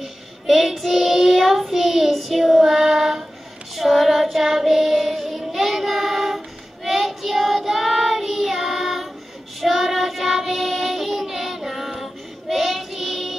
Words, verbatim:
일지 오피시와 쇼로자베 힘내나 외티오다리아 쇼로자베 힘내나 외티